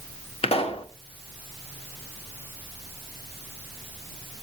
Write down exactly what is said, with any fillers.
(no speech)